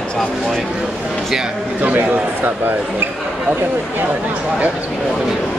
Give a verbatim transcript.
Top Point. Yeah, he told me to go stop by. So. Okay. Yep.